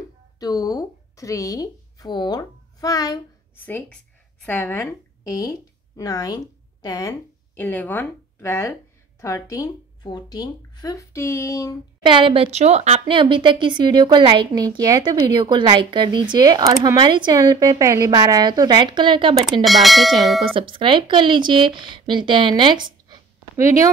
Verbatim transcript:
two, three, four, five, six, seven, eight, nine, ten, eleven, twelve, thirteen, fourteen, fifteen। प्यारे बच्चों, आपने अभी तक इस वीडियो को लाइक नहीं किया है तो वीडियो को लाइक कर दीजिए और हमारे चैनल पे पहली बार आया तो रेड कलर का बटन दबा के चैनल को सब्सक्राइब कर लीजिए। मिलते हैं नेक्स्ट वीडियो